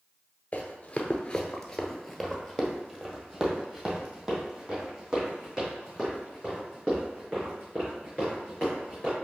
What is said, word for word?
(no speech)